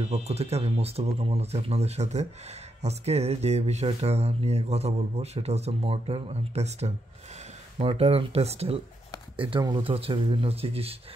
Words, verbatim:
পক্ষ থেকে আমি মোস্তফা কামাল আছি আপনাদের সাথে। আজকে যে বিষয়টা নিয়ে কথা বলবো সেটা হচ্ছে mortar and pastel. Mortar and pastel এটা মূলত হচ্ছে বিভিন্ন চিকিৎসা